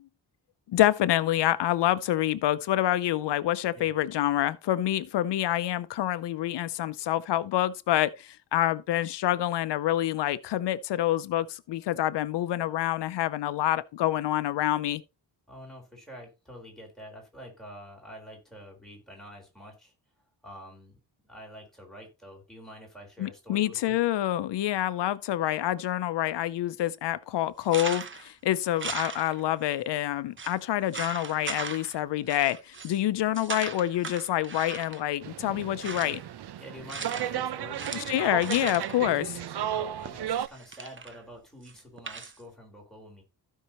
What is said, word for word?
Definitely, I I love to read books. What about you? Like, what's your favorite genre? For me for me, I am currently reading some self-help books, but I've been struggling to really, like, commit to those books because I've been moving around and having a lot going on around me. Oh no, for sure. I totally get that. I feel like uh, I like to read, but not as much. Um, I like to write though. Do you mind if I share a Me story me with you? too. Yeah, I love to write. I journal write. I use this app called Cove. It's a I I love it. Um, I try to journal write at least every day. Do you journal write or you're just like writing like tell me what you write? Yeah, do you mind if I share a story? Share. Yeah, of course. So, It's kind of sad, but about two weeks ago, my ex girlfriend broke up with me.